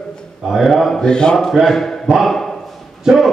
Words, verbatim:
आया, देखा, क्रैश, भाग, चलो।